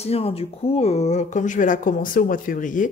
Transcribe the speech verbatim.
Du coup, euh, comme je vais la commencer au mois de février,